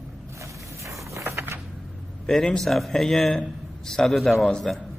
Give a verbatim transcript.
بریم صفحه صد و دوازده.